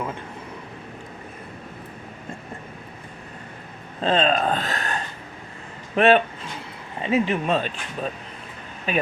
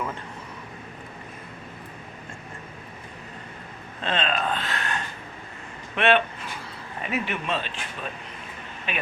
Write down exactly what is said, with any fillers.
Uh, well, I didn't do much, but